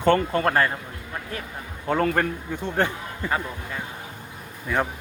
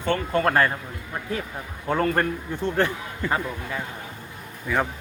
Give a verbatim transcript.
โค้งโค้งวัดไหนครับวัดเทพครับขอลงเป็น ยูทูบ ด้วยครับผมได้ครับนี่ครับ